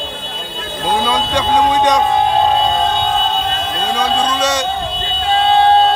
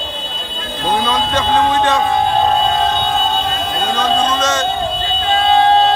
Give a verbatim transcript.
mu ngi noonu def li muy def mu ngi noonu di roulé